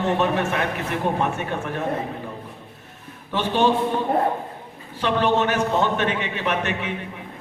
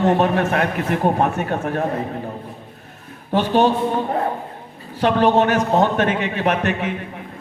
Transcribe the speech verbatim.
उम्र में शायद किसी को फांसी का सजा नहीं मिला होगा। दोस्तों, सब लोगों ने बहुत तरीके की बातें की।